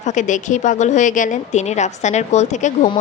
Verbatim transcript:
ফাঁকে দেখেই পাগল হয়ে গেলেন। তিনি রাফসানের কোল থেকে ঘুম